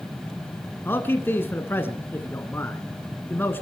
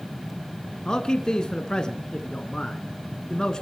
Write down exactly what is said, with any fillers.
I'll keep these for the present, if you don't mind. You're most